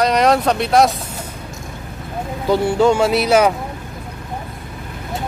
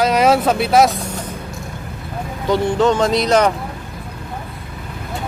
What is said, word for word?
Ngayon sa Bitas, Tondo, Manila.